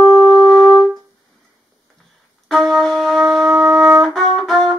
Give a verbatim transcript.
(no speech)